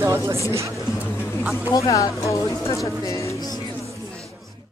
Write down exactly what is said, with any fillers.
Let's see. I'll call that. Oh, it's such a fish.